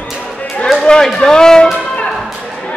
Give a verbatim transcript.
Get right, dog.